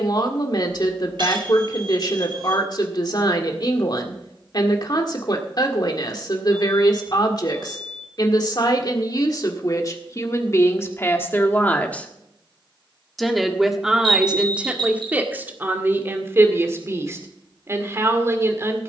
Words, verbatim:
long lamented the backward condition of arts of design in England, and the consequent ugliness of the various objects in the sight and use of which human beings pass their lives, presented with eyes intently fixed on the amphibious beast, and howling in